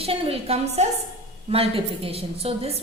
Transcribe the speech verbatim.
will comes as multiplication. So this